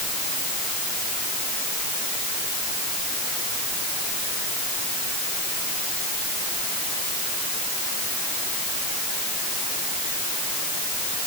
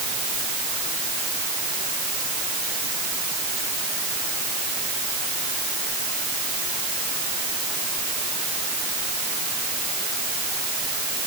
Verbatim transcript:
(no speech)